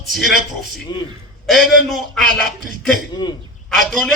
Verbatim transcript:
tirer profit. Mm. Aide-nous à l'appliquer, mm. à donner